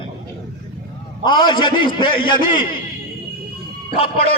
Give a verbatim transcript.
आज यदि यदि खप्पड़ों